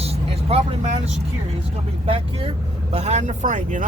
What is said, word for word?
It's properly mounted secure. It's going to be back here behind the frame, you know.